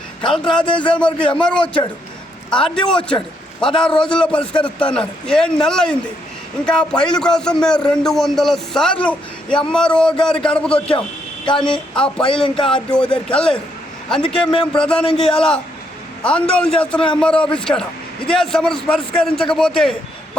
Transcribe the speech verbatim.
Collector ఆదేశాల వరకు MRO వచ్చాడు, ఆర్డీఓ వచ్చాడు, పదహారు రోజుల్లో పరిష్కరిస్తున్నాడు. ఏడు నెలలు అయింది. ఇంకా ఫైలు కోసం మేము రెండు వందల సార్లు ఎంఆర్ఓ గారి గడప దొక్కాం, కానీ ఆ ఫైల్ ఇంకా ఆర్డీఓ దగ్గరికి వెళ్ళలేదు. అందుకే మేము ప్రధానంగా ఇలా ఆందోళన చేస్తున్నాం ఎంఆర్ఓ ఆఫీస్ కాడ. ఇదే సమస్య పరిష్కరించకపోతే